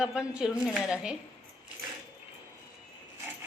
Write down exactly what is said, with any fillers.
आपण चिरून घेणार आहे.